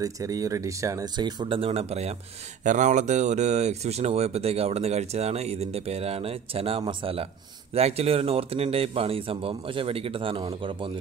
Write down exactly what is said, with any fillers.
ചെറിയൊരു ഡിഷാണ്, street food എന്ന് വേണമെങ്കിൽ പറയാം. എറണാകുളത്ത് ഒരു എക്സിബിഷന് പോയപ്പോഴത്തേക്ക് അവിടെ നിന്ന് കഴിച്ചതാണ്. ഇതിൻ്റെ പേരാണ് ചന മസാല. ഇത് ആക്ച്വലി ഒരു നോർത്ത് ഇന്ത്യൻ ടൈപ്പാണ് ഈ സംഭവം, പക്ഷേ വെടിക്കിട്ട സാധനമാണ്, കുഴപ്പമൊന്നുമില്ല.